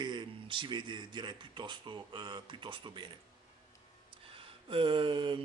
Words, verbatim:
e si vede, direi, piuttosto, eh, piuttosto bene. Eh,